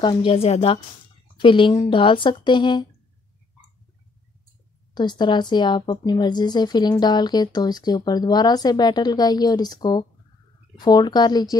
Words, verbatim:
कम या ज़्यादा फिलिंग डाल सकते हैं। तो इस तरह से आप अपनी मर्ज़ी से फिलिंग डाल के तो इसके ऊपर दोबारा से बैटर लगाइए और इसको फोल्ड कर लीजिए।